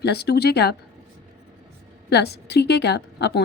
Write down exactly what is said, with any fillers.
plus two जे cap plus three के cap upon